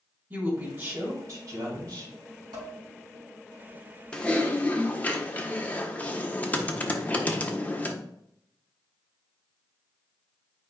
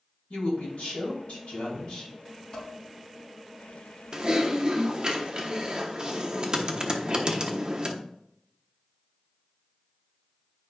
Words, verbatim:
You will be choked, Judge.